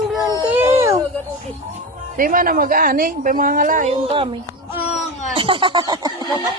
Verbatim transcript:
Di man na mag-aaning, pa mga ngala, yung kami. Oo nga.